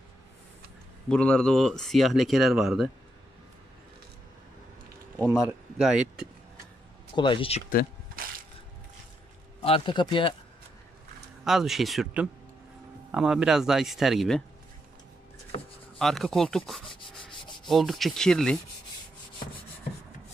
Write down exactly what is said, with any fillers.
Buralarda o siyah lekeler vardı. Onlar gayet kolayca çıktı. Arka kapıya az bir şey sürttüm. Ama biraz daha ister gibi. Arka koltuk oldukça kirli.